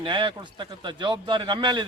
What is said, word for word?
ನ್ಯಾಯ ಕೊಡಿಸ್ತಕ್ಕಂಥ ಜವಾಬ್ದಾರಿ ನಮ್ಮ ಮೇಲೆ ಇದೆ.